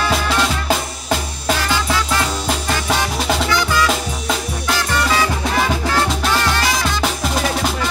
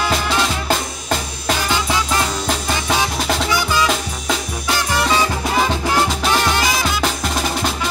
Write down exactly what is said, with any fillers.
(no speech)